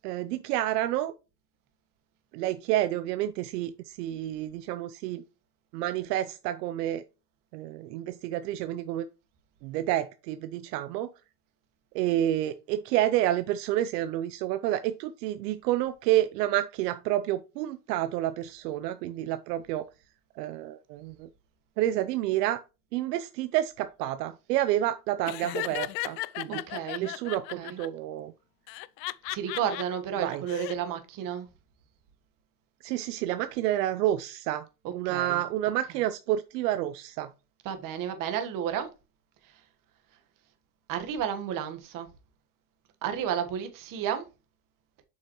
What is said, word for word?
eh, dichiarano, lei chiede, ovviamente si, si, diciamo, si manifesta come eh, investigatrice, quindi come detective, diciamo, e, e chiede alle persone se hanno visto qualcosa e tutti dicono che la macchina ha proprio puntato la persona, quindi l'ha proprio eh, presa di mira, investita e scappata e aveva la targa coperta, quindi Ok, nessuno ha ok. potuto... Si ricordano però il Vai. colore della macchina? Sì, sì, sì, la macchina era rossa, Ok, una, una ok. macchina sportiva rossa. Va bene, va bene. Allora, arriva l'ambulanza, arriva la polizia